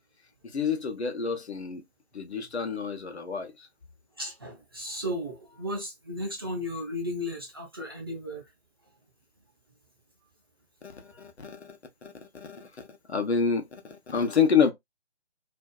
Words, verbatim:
It's easy to get lost in the digital noise otherwise. So, what's next on your reading list after Anywhere? I've been I'm thinking